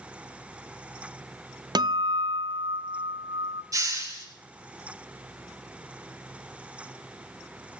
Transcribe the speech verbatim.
(no speech)